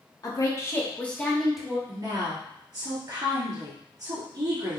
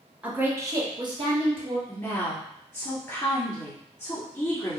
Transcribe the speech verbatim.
A great ship was standing toward them now, so kindly, so eagerly.